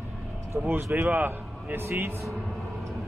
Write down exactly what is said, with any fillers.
Tomu už zbývá měsíc.